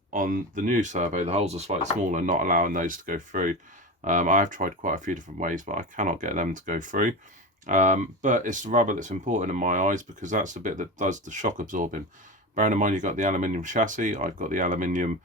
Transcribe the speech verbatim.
on the new servo, the holes are slightly smaller, not allowing those to go through. Um, I've tried quite a few different ways, but I cannot get them to go through. Um, but it's the rubber that's important in my eyes, because that's the bit that does the shock absorbing. Bearing in mind you've got the aluminium chassis, I've got the aluminium